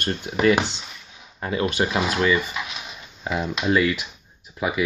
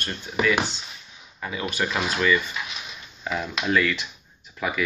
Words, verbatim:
this, and it also comes with um, a lead to plug in